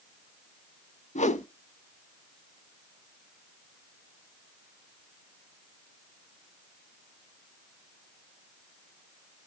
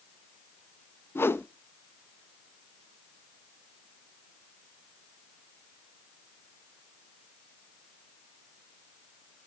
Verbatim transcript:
(no speech)